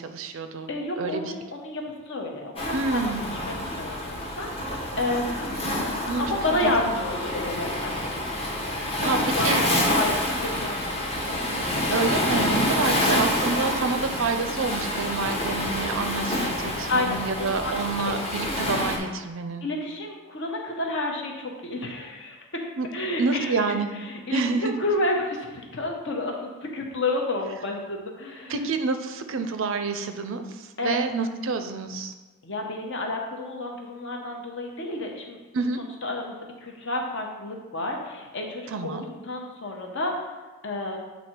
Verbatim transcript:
çalışıyordu. Eee, yok, Öyle bir onun şey onun yapısı öyle. Onun Hımm. kafası çünkü biraz farklı. Emm, Hımm, ama çok bana ilginç. yardımcı oluyor mesela. Ha, peki Öyle mi? Ne kadar güzel. Aslında sana da faydası olmuştur herhâlde onunla anlaşmaya çalışmanın Aynen, ya da aynen. onunla birlikte zaman geçirmenin. İletişim kurana kadar her şey çok iyiydi. N nasıl yani? İletişim kurmaya başladıktan sonra asıl sıkıntılar o zaman başladı. Peki nasıl sıkıntılar yaşadınız ve Emm nasıl çözdünüz? Ya, benimle alakalı olan durumlardan dolayı değil de şimdi Hı hı. sonuçta aramızda bir kültürel farklılık var. E, çocuk Tamam. olduktan sonra da, eee